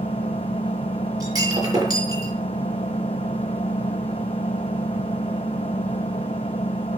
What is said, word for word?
(no speech)